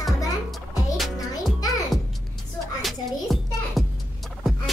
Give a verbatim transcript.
seven, eight, nine, ten. So answer is ten.